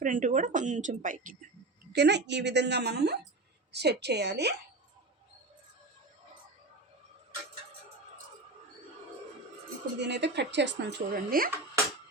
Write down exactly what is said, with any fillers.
Front కూడా కొంచెం పైకి. ఓకేనా, ఈ విధంగా మనము సెట్ చేయాలి. ఇప్పుడు దీనైతే కట్ చేస్తాను చూడండి.